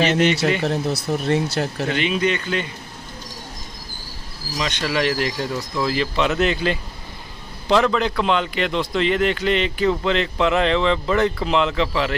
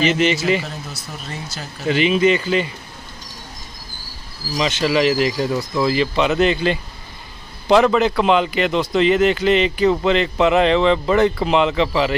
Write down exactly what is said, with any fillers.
ये देख ले दोस्तों, रिंग चेक करें, रिंग देख ले माशाल्लाह। ये देख ले दोस्तों, ये पर देख ले, पर बड़े कमाल के है दोस्तों। ये देख ले, एक के ऊपर एक पर आया हुआ है, बड़े कमाल का पर है।